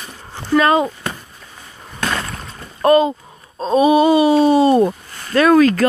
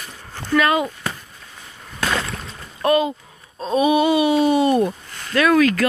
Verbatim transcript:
Now, oh, oh, there we go.